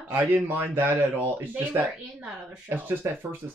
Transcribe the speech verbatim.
I didn't mind that at all. It's they just were that in that other show. It's just that first